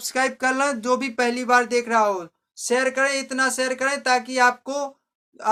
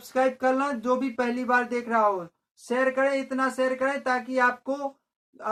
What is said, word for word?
subscribe कर लें, जो भी पहली बार देख रहा हो शेयर करें, इतना शेयर करें ताकि आपको